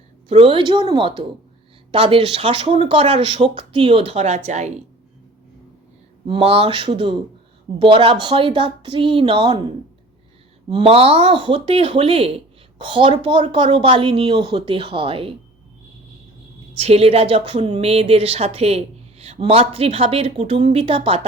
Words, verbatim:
প্রয়োজন মতো তাদের শাসন করার শক্তিও ধরা চাই। মা শুধু বরাভয়দাত্রী নন, মা হতে হলে খরপর করবালিনীও হতে হয়। ছেলেরা যখন মেয়েদের সাথে মাতৃভাবের কুটুম্বিতা পাতা